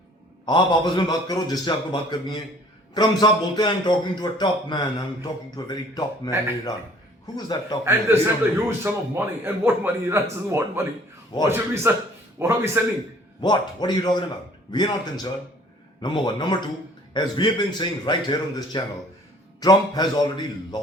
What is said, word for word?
आप आपस में बात करो जिससे आपको बात करनी है। ट्रम्प साहब बोलते हैं I am talking to a top man, I am talking to a very top man in Iran. Who is that top man? And they sent a huge sum of money. And what money? Iran says what money? What, what should we send? What are we sending? What? What are you talking about? We are not concerned. Number one. Number two, as we have been saying right here on this channel, Trump has already lost.